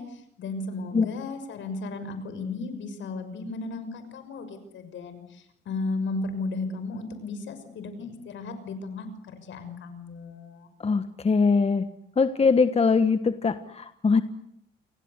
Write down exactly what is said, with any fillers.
dan Iya. semoga saran-saran aku ini bisa lebih menenangkan kamu gitu dan, eee, mempermudah kamu untuk bisa setidaknya istirahat di tengah pekerjaan kamu. Oke. Oke deh kalau gitu, Kak. Makasih